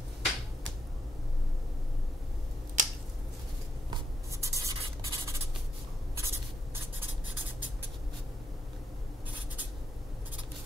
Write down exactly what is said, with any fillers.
(no speech)